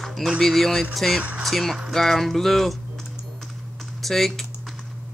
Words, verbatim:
I'm gonna be the only team team guy on blue. Take